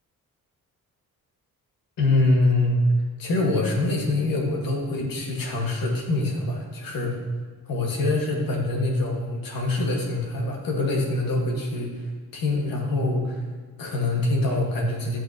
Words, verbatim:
嗯，其实我什么类型的音乐我都会去尝试听一下吧，就是我其实是本着那种尝试的心态吧，各个类型的都会去听，然后可能听到感觉自己